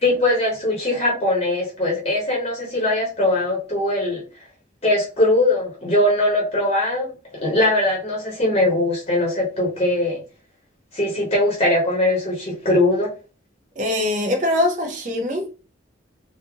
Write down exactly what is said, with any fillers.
Sí, pues el sushi japonés, pues ese no sé si lo hayas probado tú, el que es crudo. Yo no lo he probado. La verdad no sé si me guste, no sé tú qué, si si te gustaría comer el sushi crudo. Eh, he probado sashimi,